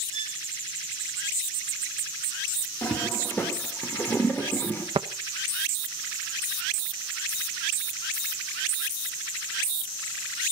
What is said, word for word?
(no speech)